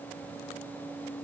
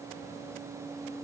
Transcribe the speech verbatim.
(no speech)